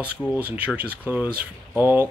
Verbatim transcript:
schools and churches closed all